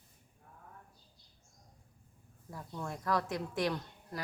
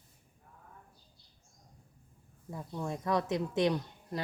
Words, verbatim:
หลักหน่วยเข้าเต็มๆนะ